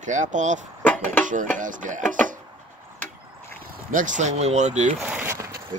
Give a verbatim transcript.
cap off, make sure it has gas. Next thing we want to do is